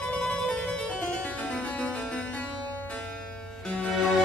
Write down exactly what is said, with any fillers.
(no speech)